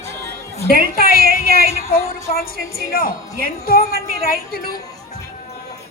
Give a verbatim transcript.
delta area అయిన కోవూరు కాన్స్టిట్యున్సీలో ఎంతో మంది రైతులు